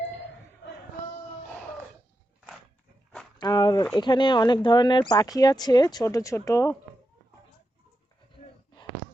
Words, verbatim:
আর এখানে অনেক ধরনের পাখি আছে ছোট ছোট।